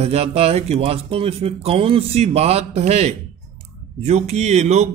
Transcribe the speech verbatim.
जाता है कि वास्तव में इसमें कौन सी बात है जो कि ये लोग